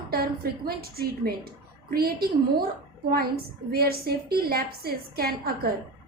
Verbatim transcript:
term frequent treatment, creating more points where safety lapses can occur.